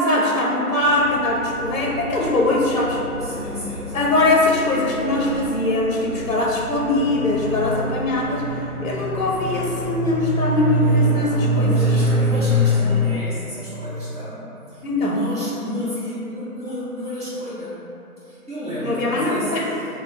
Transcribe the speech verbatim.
sabe, estar no parque, andar de bicicleta, aqueles valores, sabes? Agora, essas coisas que nós fazíamos, tipo jogar às escondidas, jogar às apanhadas, eu nunca ouvi assim a mostrar muito interesse nessas coisas. Então, nós não havia, não, não era escolha. Eu lembro. Não havia mais nada.